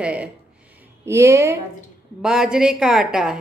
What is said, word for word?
है, ये बाजरे का आटा है।